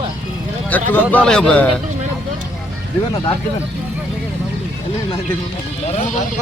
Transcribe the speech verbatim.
একটু ভালো হবে দিবেন না দাঁত দিবেন